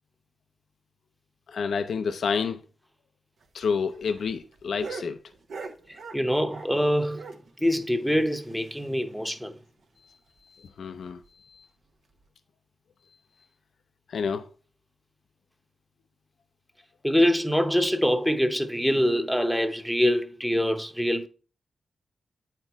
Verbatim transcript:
And I think the sign through every life saved. You know, uh, this debate is making me emotional. Hmm. I know. Because it's not just a topic, it's a real uh, lives, real tears, real